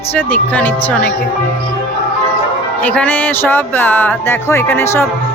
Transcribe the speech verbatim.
দীক্ষা নিচ্ছে অনেকে। এখানে সব দেখো, এখানে সব